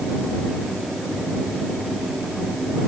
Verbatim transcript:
(no speech)